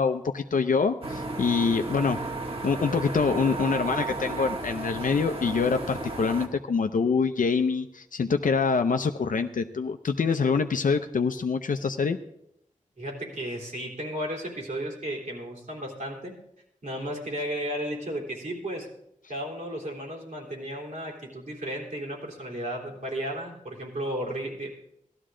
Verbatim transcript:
un poquito yo y bueno, un, un poquito un- una hermana que tengo en, en el medio y yo era particularmente como Dewey, Jamie, siento que era más ocurrente. ¿Tú, tú tienes algún episodio que te gustó mucho de esta serie? Fíjate que sí, tengo varios episodios que, que me gustan bastante. Nada más quería agregar el hecho de que sí, pues cada uno de los hermanos mantenía una actitud diferente y una personalidad variada. Por ejemplo, Rick,